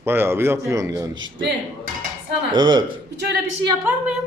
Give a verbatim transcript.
Bayağı bir yapıyorsun yani işte. Ben sana evet. Hiç öyle bir şey yapar mıyım?